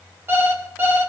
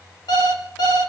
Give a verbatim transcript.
(no speech)